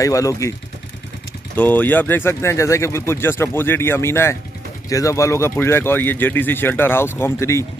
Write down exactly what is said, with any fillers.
वालों की। तो ये आप देख सकते हैं जैसा कि बिल्कुल जस्ट अपोजिट ये अमीना है चेज़अप वालों का प्रोजेक्ट और ये JDC shelter house com three